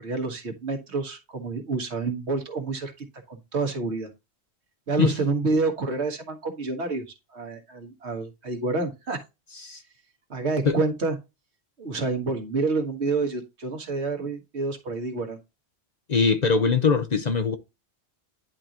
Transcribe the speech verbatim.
corría los cien metros como Usain Bolt o muy cerquita, con toda seguridad. Véalo usted en un video correr a ese man con Millonarios, a, a, a, a Iguarán. Haga de cuenta Usain Bolt, mírelo en un video, yo, yo no sé, de haber videos por ahí de Iguarán. Y, pero Willington Ortiz también jugó